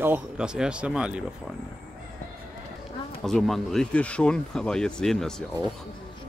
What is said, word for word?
Auch das erste Mal, liebe Freunde. Also man riecht es schon, aber jetzt sehen wir es ja auch.